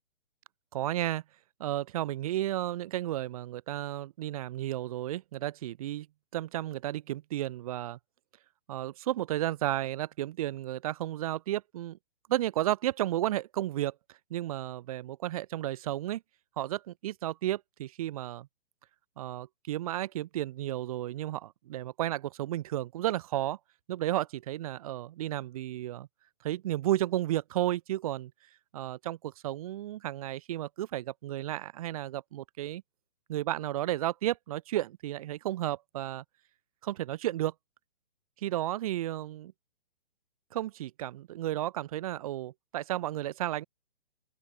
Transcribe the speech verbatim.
Có nha. Ờ, theo mình nghĩ, ơ, những cái người mà người ta đi làm nhiều rồi ấy, người ta chỉ đi chăm chăm người ta đi kiếm tiền và, ờ, suốt một thời gian dài người ta kiếm tiền, người ta không giao tiếp, ưm, tất nhiên có giao tiếp trong mối quan hệ công việc, nhưng mà về mối quan hệ trong đời sống ấy, họ rất ít giao tiếp. Thì khi mà, ờ, kiếm mãi kiếm tiền nhiều rồi nhưng họ để mà quay lại cuộc sống bình thường cũng rất là khó. Lúc đấy họ chỉ thấy nà, ờ, đi làm vì, ờ, thấy niềm vui trong công việc thôi, chứ còn, ờ, trong cuộc sống hàng ngày khi mà cứ phải gặp người lạ hay nà gặp một cái người bạn nào đó để giao tiếp, nói chuyện thì lại thấy không hợp và không thể nói chuyện được. Khi đó thì, ờm, không chỉ cảm người đó cảm thấy nà "Ồ, tại sao mọi người lại xa lánh?"